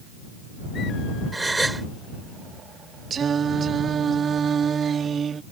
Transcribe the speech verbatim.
Time.